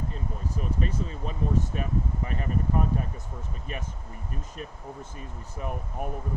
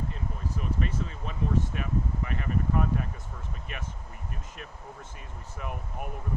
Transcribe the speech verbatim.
invoice. So it's basically one more step by having to contact us first. But yes, we do ship overseas. We sell all over the